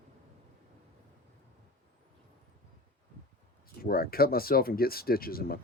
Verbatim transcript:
Where I cut myself and get stitches in my